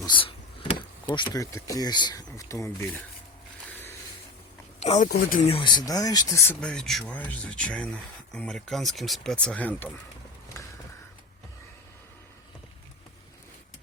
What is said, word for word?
Коштує такий ось автомобіль. Але коли ти в нього сідаєш, ти себе відчуваєш, звичайно, американським спецагентом.